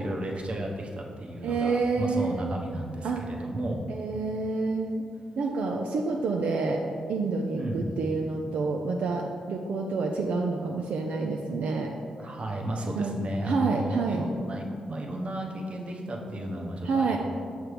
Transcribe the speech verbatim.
いろいろ役者をやってきたっていうのが、えーまあ、その中身なんですけれども、えー、なんかお仕事でインドに行くっていうのと、うん、また旅行とは違うのかもしれないですね。はい、まあそうですね。はい、はい、いろんな、まあ、いろんな経験できたっていうのはちょっと、はい